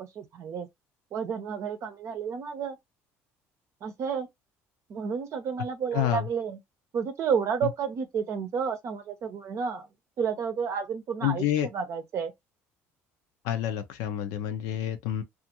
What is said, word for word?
कशी झालीस? वजन वगैरे कमी झालेलं माझं. असं आहे. म्हणून सगळे मला बोलायला हां. लागले, "म्हणजे तू एवढा हं. डोक्यात घेते त्यांचं समाजाचं बोलणं. तुला तर ते अजून पूर्ण आयुष्य म्हणजे बघायचंय." आलं लक्षामध्ये म्हणजे तुम